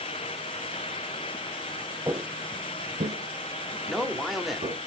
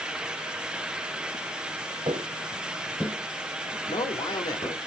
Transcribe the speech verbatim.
No wild ever.